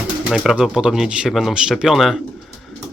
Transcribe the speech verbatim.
najprawdopodobniej dzisiaj będą szczepione.